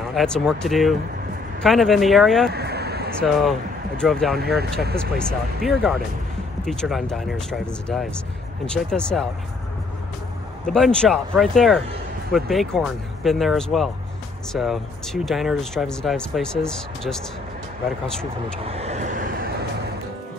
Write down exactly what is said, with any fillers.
I had some work to do kind of in the area, so I drove down here to check this place out. Beer Garden, featured on Diners, Drive-Ins, and Dives. And check this out. The Bun Shop right there with Bacorn, been there as well. So two Diners, Drive-Ins, and Dives places just right across the street from each other.